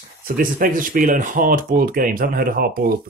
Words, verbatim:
So this is Pegasus Spiele and hard-boiled games. I haven't heard of hard-boiled before.